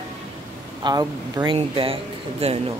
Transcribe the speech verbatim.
I'll bring back the noise.